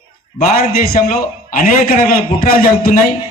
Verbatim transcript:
భారతదేశంలో అనేక రకాల కుట్రలు జరుగుతున్నాయి.